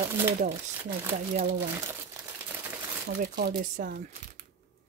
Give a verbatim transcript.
noodles like that yellow one. What we call this um,